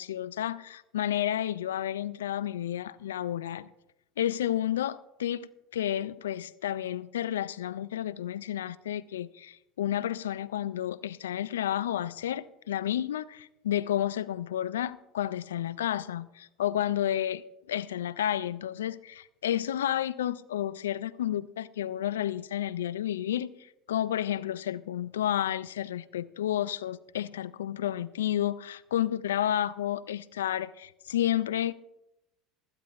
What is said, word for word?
manera de yo haber entrado a mi vida laboral. El segundo tip que pues también se relaciona mucho a lo que tú mencionaste de que una persona cuando está en el trabajo va a ser la misma de cómo se comporta cuando está en la casa o cuando eh, está en la calle. Entonces, esos hábitos o ciertas conductas que uno realiza en el diario vivir, como por ejemplo ser puntual, ser respetuoso, estar comprometido con tu trabajo, estar siempre